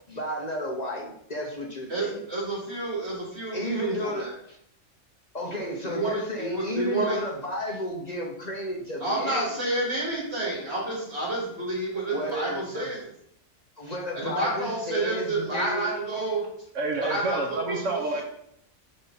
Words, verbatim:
by another white. That's what you're saying. There's a few, there's a few. Even though the, okay, so you you're saying you even though the Bible give credit to. I'm men, not saying anything. I'm just, I just believe what the well, Bible says. When the, the Bible, Bible says that I go, hey, hey, fellas, let me stop like.